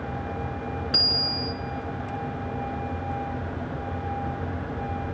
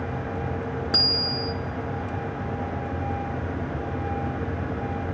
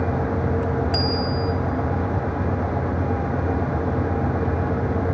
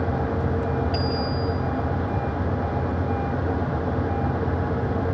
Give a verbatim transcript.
(no speech)